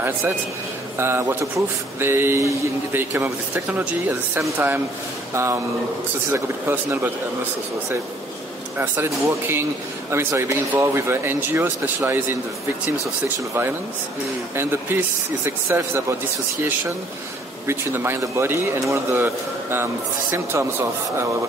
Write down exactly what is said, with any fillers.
headset, uh, waterproof. They they came up with this technology at the same time. Um, so this is like a bit personal, but I must also say I started working. I mean, sorry, being involved with an N G O specialized in the victims of sexual violence, mm. and the piece is itself is about dissociation between the mind and the body, and one of the um, symptoms of uh,